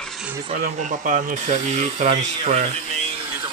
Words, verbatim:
Hindi ko alam kung paano siya i-transfer.